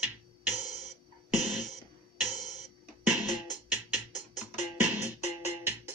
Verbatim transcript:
(no speech)